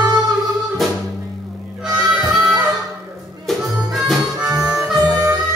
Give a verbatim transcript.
(no speech)